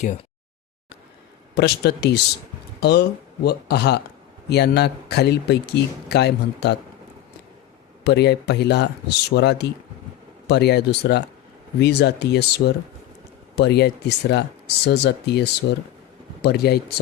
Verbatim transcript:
वाक्य. प्रश्न तीस. अ व अहा यांना खालीलपैकी काय म्हणतात? पर्याय पहिला स्वरादी, पर्याय दुसरा विजातीय स्वर, पर्याय तिसरा सजातीय स्वर, पर्याय